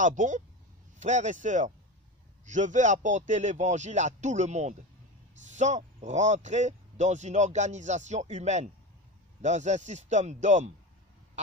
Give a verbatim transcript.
Ah bon, frères et sœurs, je veux apporter l'évangile à tout le monde, sans rentrer dans une organisation humaine, dans un système d'hommes.